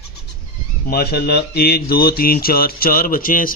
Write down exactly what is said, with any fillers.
माशाल्लाह एक दो तीन चार चार बच्चे हैं।